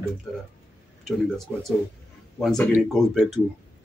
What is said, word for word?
that are joining the squad. So once again, it goes back to